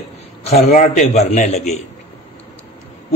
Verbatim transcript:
खर्राटे भरने लगे।